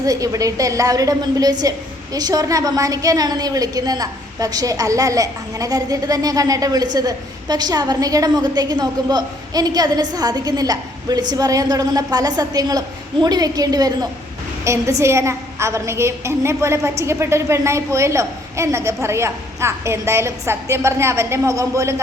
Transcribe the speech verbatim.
ഇവിടെ ഇട്ട് എല്ലാവരുടെ മുൻപിൽ വെച്ച് കിഷോറിനെ അപമാനിക്കാനാണ് നീ വിളിക്കുന്നതെന്നാ. പക്ഷേ അല്ല അല്ലേ, അങ്ങനെ കരുതിയിട്ട് തന്നെയാണ് കണ്ണേട്ട വിളിച്ചത്. പക്ഷെ അവർണികയുടെ മുഖത്തേക്ക് നോക്കുമ്പോൾ എനിക്കതിന് സാധിക്കുന്നില്ല. വിളിച്ചു പറയാൻ തുടങ്ങുന്ന പല സത്യങ്ങളും മൂടി വെക്കേണ്ടി വരുന്നു. എന്ത് ചെയ്യാനാ, അവർണികയും എന്നെ പോലെ പറ്റിക്കപ്പെട്ടൊരു പെണ്ണായി പോയല്ലോ എന്നൊക്കെ പറയാം. ആ എന്തായാലും സത്യം പറഞ്ഞ അവൻ്റെ മുഖം പോലും